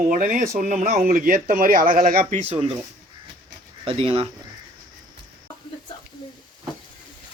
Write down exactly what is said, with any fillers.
உடனே சொன்னோம்னா அவங்களுக்கு ஏற்ற மாதிரி அழகழகாக பீஸ் வந்துடும். பார்த்தீங்களா?